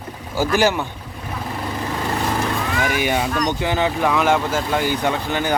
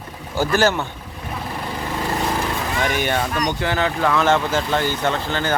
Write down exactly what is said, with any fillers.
వద్దులేమ్మా, మరి అంత ముఖ్యమైన వాటిలో ఆమె లేకపోతే ఎట్లా? ఈ సెలక్షన్ అనేది